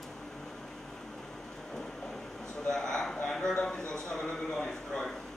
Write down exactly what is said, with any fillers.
So the Android app is also available on Android.